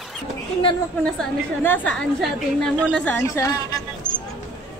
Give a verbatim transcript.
Tingnan mo kung nasaan siya. Nasaan siya? Tingnan mo nasaan siya.